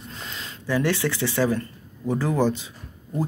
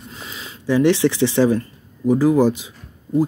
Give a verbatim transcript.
Then this sixty-seven, we'll do what? We'll